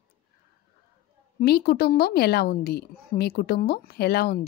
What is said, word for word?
మీ కుటుంబం ఎలా ఉంది? మీ కుటుంబం ఎలా ఉంది?